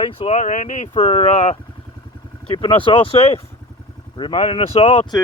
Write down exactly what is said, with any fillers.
Thanks a lot, Randy, for uh, keeping us all safe, reminding us all to